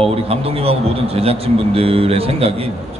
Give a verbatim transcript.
우리 감독님하고 모든 제작진분들의 생각이